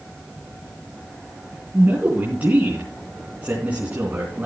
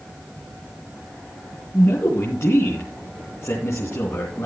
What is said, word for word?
No, indeed, said Missus Dilber.